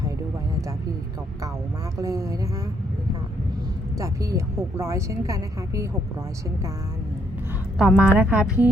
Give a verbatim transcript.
ใครด้วยนะจ๊ะพี่เก่าๆมากเลยนะคะนี่ค่ะจากพี่หกร้อยเช่นกันนะคะพี่หกร้อยเช่นกันต่อมานะคะพี่